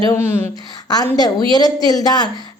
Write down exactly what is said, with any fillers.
அந்த உயரத்தில்தான்